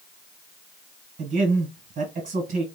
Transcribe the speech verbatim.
Again, that exultate